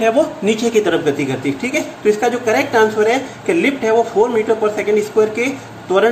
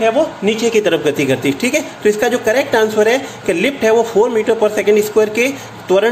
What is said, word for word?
है वो नीचे की तरफ गति करती है। ठीक है, तो इसका जो करेक्ट आंसर है कि लिफ्ट है वो फोर मीटर पर सेकेंड स्क्वायर के त्वरण